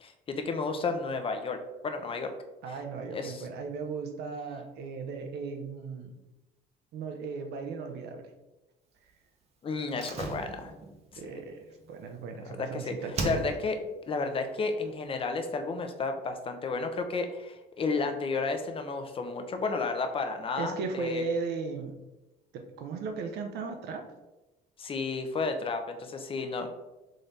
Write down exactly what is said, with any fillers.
Fíjate que me gusta Nueva York. Bueno, Nueva York. Ay, Nueva York es buena. Es, A mí me gusta eh, de, en, no, eh, Baile Inolvidable. mm, es muy buena. Sí, es buena, es buena, La esa, verdad esa que sí. música La verdad chévere. que, la verdad es que en general este álbum está bastante bueno. Creo que el anterior a este no me gustó mucho. Bueno, la verdad para Es que nada. fue Eh, de, de- ¿cómo es lo que él cantaba? ¿Trap? sí, fue de trap. Entonces sí, no.